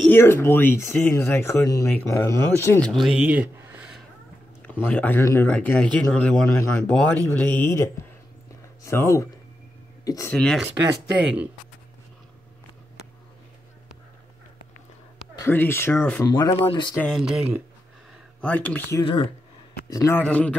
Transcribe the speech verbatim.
ears bleed, seeing as I couldn't make my emotions bleed. My, I didn't, I didn't really want to make my body bleed. So, it's the next best thing. Pretty sure, from what I'm understanding, my computer is not, doesn't